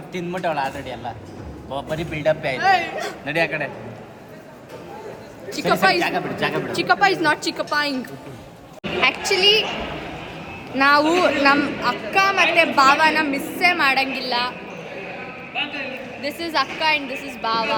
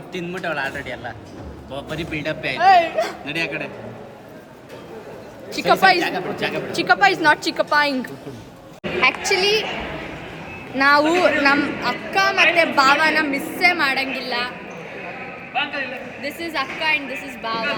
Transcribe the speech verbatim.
ತಿಂದ್ಬಿಟ್ಟವಳ already ಎಲ್ಲ ಬರೀ build up ಆಯ್ತು. ನಡಿ ಆ ಕಡೆ. ಚಿಕ್ಕಪ್ಪ ಇಸ್ ಚಿಕ್ಕಪ್ಪ ಇಸ್ ನಾಟ್ ಚಿಕ್ಕಪ್ಪಾಯಿಂಗ್. ಆ್ಯಕ್ಚುಲಿ ನಾವು ನಮ್ಮ ಅಕ್ಕ ಮತ್ತು ಭಾವನ ಮಿಸ್ಸೇ ಮಾಡೋಂಗಿಲ್ಲ. ದಿಸ್ ಇಸ್ ಅಕ್ಕ ಆ್ಯಂಡ್ ದಿಸ್ ಇಸ್ ಭಾವ.